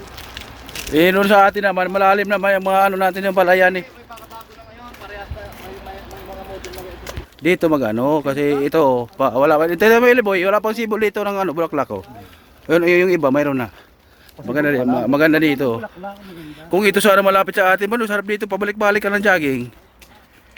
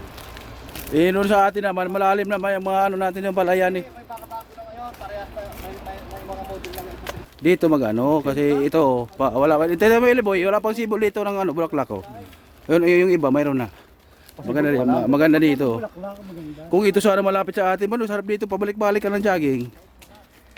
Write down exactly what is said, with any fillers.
Eh, noon sa atin naman, malalim naman yung mga ano natin yung palayan eh. Dito magano kasi ito pa, wala pa. Ito mo Iliboy, wala pang sibol dito ng ano, bulaklak ko. Yun, yung iba mayroon na. Maganda dito, maganda dito. Kung ito sana malapit sa atin, mano, sarap dito pabalik-balik ka ng jogging.